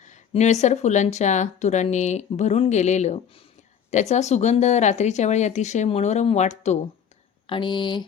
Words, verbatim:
निळसर फुलांच्या तुरांनी भरून गेलेलं. त्याचा सुगंध रात्रीच्या वेळी अतिशय मनोरम वाटतो आणि